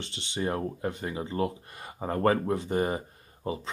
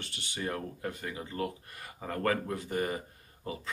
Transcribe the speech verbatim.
just to see how everything would look, and I went with the well